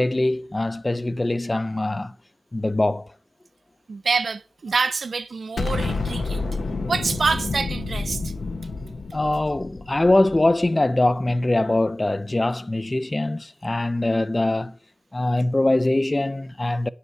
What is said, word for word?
Lately, uh, specifically some uh, bebop. Bebop, that's a bit more intricate. What sparks that interest? Uh, I was watching a documentary about uh, jazz musicians and uh, the uh, improvisation and